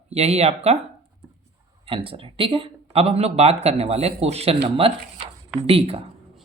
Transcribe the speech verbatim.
यही आपका आंसर है। ठीक है, अब हम लोग बात करने वाले हैं क्वेश्चन नंबर डी का।